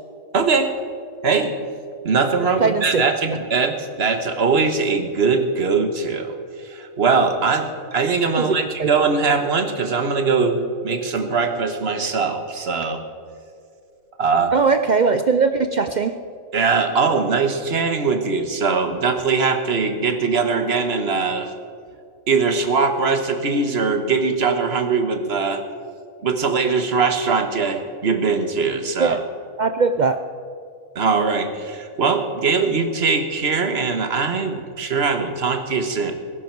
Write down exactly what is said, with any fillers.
Okay. Hey, nothing wrong with that. That's a that's that's always a good go-to. Well, I I think I'm gonna let you go and have lunch because I'm gonna go make some breakfast myself. So. Uh, oh, okay. Well, it's been lovely chatting. Yeah. Oh, nice chatting with you. So definitely have to get together again and uh, either swap recipes or get each other hungry with uh, what's the latest restaurant you you've been to. So yeah, I'd love that. All right. Well, Gail, you take care, and I'm sure I will talk to you soon.